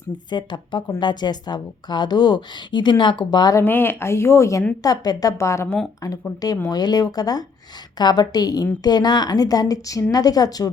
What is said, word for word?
తప్పకుండా చేస్తావు. కాదు, ఇది నాకు భారమే, అయ్యో ఎంత పెద్ద భారము అనుకుంటే మోయలేవు కదా, కాబట్టి ఇంతేనా అని దాన్ని చిన్నదిగా చూడు.